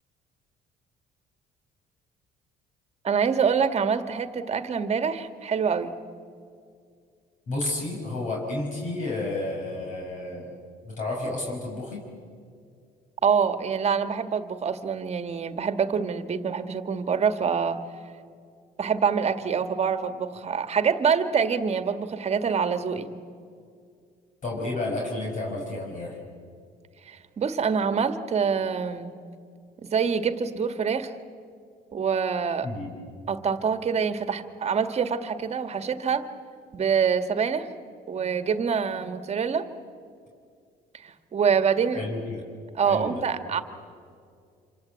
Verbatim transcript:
انا عايزه اقول لك عملت حته اكله امبارح حلوه قوي. بصي، هو انتي آه، بتعرفي اصلا تطبخي؟ اه يعني لا انا بحب اطبخ اصلا، يعني بحب اكل من البيت، ما بحبش اكل من بره، ف بحب اعمل اكلي او فبعرف اطبخ حاجات بقى اللي بتعجبني، يعني بطبخ الحاجات اللي على ذوقي. طب ايه بقى الاكل اللي انتي عملتيه امبارح؟ بص انا عملت آم، زي جبت صدور فراخ مم. وقطعتها كده، يعني فتحت عملت فيها فتحه كده وحشيتها بسبانخ وجبنه موتزاريلا. وبعدين حلو جدا. اه حلو قمت ده.